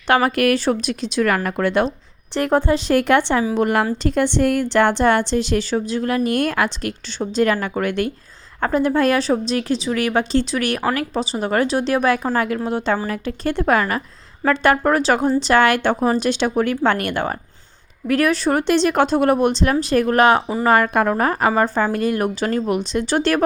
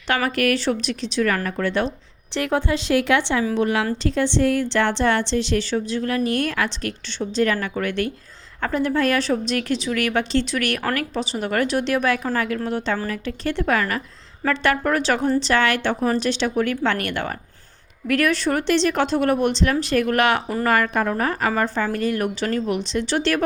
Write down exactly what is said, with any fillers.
তো আমাকে সবজি খিচুড়ি রান্না করে দাও। যেই কথা সেই কাজ, আমি বললাম ঠিক আছে, যা যা আছে সেই সবজিগুলো নিয়ে আজকে একটু সবজি রান্না করে দিই। আপনাদের ভাইয়া সবজি খিচুড়ি বা খিচুড়ি অনেক পছন্দ করে, যদিও বা এখন আগের মতো তেমন একটা খেতে পারে না, বাট তারপরও যখন চায় তখন চেষ্টা করি বানিয়ে দেওয়ার। ভিডিওর শুরুতেই যে কথাগুলো বলছিলাম সেগুলো অন্য আর কারো না, আমার ফ্যামিলির লোকজনই বলছে, যদিও